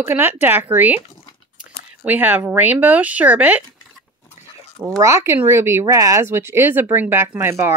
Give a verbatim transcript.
Coconut Daiquiri. We have Rainbow Sherbet, Rockin' Ruby Raz, which is a Bring Back My Bar.